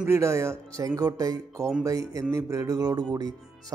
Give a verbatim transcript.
ബ്രീഡായ ചെങ്കോട്ടൈ, കോമ്പൈ എന്നീ ബ്രീഡുകളോടുകൂടി